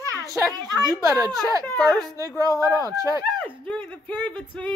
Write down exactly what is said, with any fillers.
Check. You better check first, Negro. Hold on. Check. During the period between